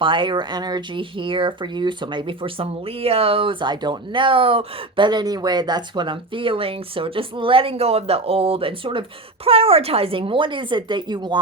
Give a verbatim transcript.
fire energy here for you. So maybe for some Leos, I don't know. But anyway, that's what I'm feeling. So just letting go of the old and sort of prioritizing what is it that you want